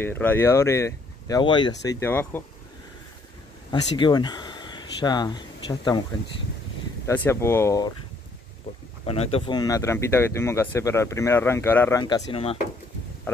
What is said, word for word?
radiadores de agua y de aceite abajo. Así que bueno, ya, ya estamos, gente. Gracias por, por... Bueno, esto fue una trampita que tuvimos que hacer para el primer arranque. Ahora arranca así nomás.